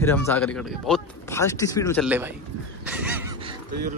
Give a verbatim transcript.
फिर हम सागर निकल गए, बहुत फास्ट स्पीड में चल रहे भाई।